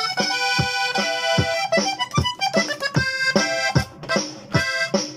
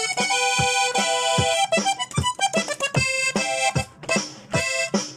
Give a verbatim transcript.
(no speech)